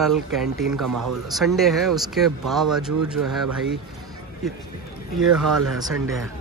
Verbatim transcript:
Canteen का माहौल Sunday है, उसके बावजूद जो है भाई ये हाल है। संडे है